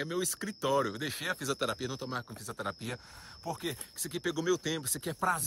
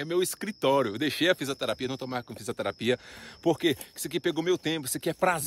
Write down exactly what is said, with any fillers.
É meu escritório. Eu deixei a fisioterapia, não tô mais com fisioterapia, porque isso aqui pegou meu tempo, isso aqui é prazer.